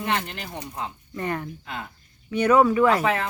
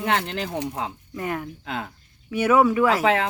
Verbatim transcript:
งานอยู่ในโฮมพร้อมแม่นอ่ามีร่มด้วยเอาไปเอา